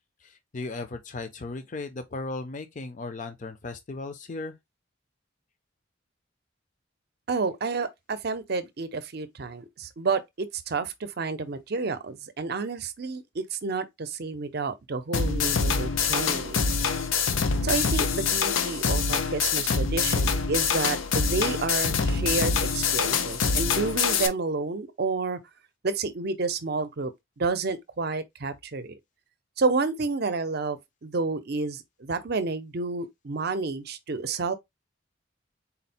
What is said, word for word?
Do you ever try to recreate the parole making or lantern festivals here? Oh, I uh, attempted it a few times, but it's tough to find the materials, and honestly, it's not the same without the whole neighborhood joining. So I think the beauty of our Christmas tradition is that they are shared experiences, and doing them alone or let's say with a small group doesn't quite capture it. So one thing that I love though is that when I do manage to self